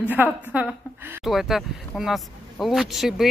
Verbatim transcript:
Да, да. Что это у нас лучший бейби?